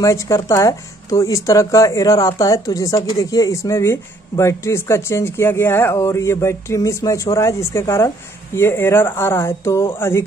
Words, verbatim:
Match करता है तो इस तरह का एरर आता है। तो जैसा कि देखिए इसमें भी बैटरी इसका चेंज किया गया है और ये बैटरी मिस मैच हो रहा है जिसके कारण ये एरर आ रहा है। तो अधिक